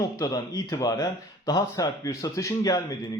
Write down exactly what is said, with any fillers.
noktadan itibaren daha sert bir satışın gelmediğini